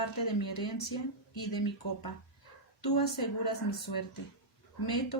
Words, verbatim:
parte de mi herencia y de mi copa. Tú aseguras mi suerte. Meto